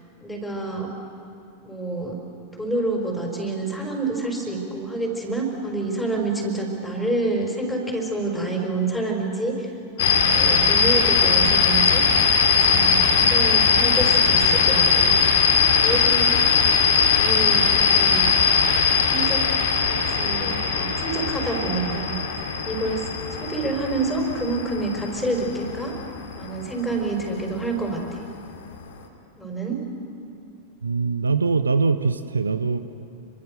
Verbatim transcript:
내가 뭐 돈으로 뭐 나중에는 사람도 살 수 있고 하겠지만 아 근데 이 사람이 진짜 나를 생각해서 나에게 온 사람인지 내 돈을 보고 온 사람인지 잘 생각이 좀 힘들 수도 있을 것 같고 그래서 저는 약간 성적같이 풍족하다 보니까 이걸 소비를 하면서 그만큼의 가치를 느낄까? 라는 생각이 들기도 할 것 같아. 너는? 음, 나도 나도 비슷해. 나도